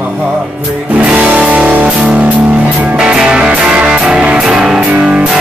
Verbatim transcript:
My heart breaks.